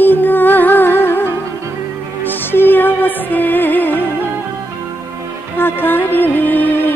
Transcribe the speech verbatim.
幸せ明かりに